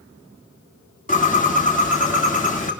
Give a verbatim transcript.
(no speech)